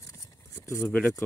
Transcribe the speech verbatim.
To by byly